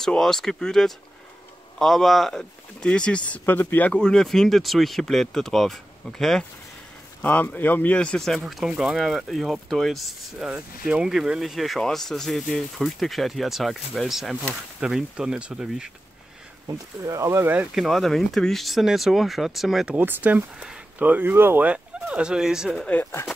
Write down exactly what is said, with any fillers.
so ausgebildet, aber das ist bei der Bergulme, findet solche Blätter drauf. Okay? Ähm, ja, mir ist jetzt einfach darum gegangen, ich habe da jetzt äh, die ungewöhnliche Chance, dass ich die Früchte gescheit herzeige, weil es einfach der Winter nicht so erwischt. Und, äh, aber weil genau der Winter erwischt es ja nicht so, schaut mal trotzdem da überall, also ist äh,